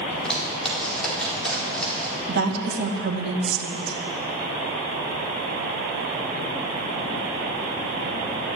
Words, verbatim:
That is our permanent state.